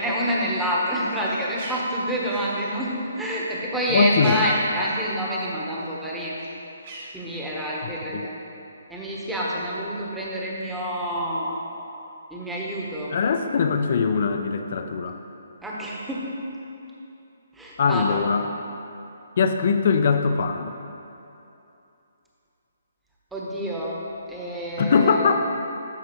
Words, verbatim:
è una nell'altra, in pratica ti ho fatto due domande in una, perché poi okay. Emma è anche il nome di Madame Bovary, quindi era quello. E mi dispiace, non ho voluto prendere il mio, il mio aiuto. Adesso te ne faccio io una di letteratura. Ok. Allora, chi ha scritto Il Gattopardo? Oddio, eh...